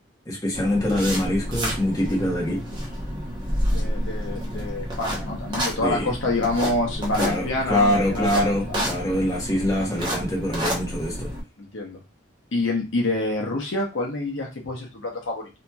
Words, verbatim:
Especialmente la de marisco, es muy típica de aquí. De, de, de España, ¿no? También de toda sí. la costa, digamos, valenciana. Claro, claro, claro, en las islas, Alicante, por ahí hay mucho de esto. Entiendo. ¿Y, en, ¿Y de Rusia, cuál me dirías que puede ser tu plato favorito?